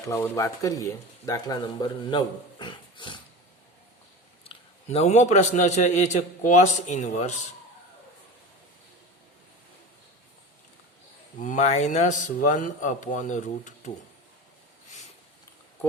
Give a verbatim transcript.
દાખલાઓ વાત કરીએ. દાખલા નંબર નવ. નવમો પ્રશ્ન છે એ છે cos inverse minus one upon root two.